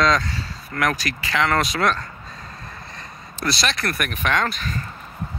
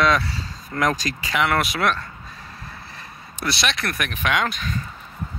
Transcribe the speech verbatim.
uh, melted can or something. The second thing I found